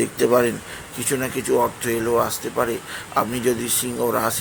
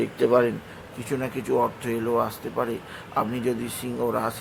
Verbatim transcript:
দেখতে পারেন কিছু না কিছু অর্থ এলেও আসতে পারে। আপনি যদি সিংহ রাশি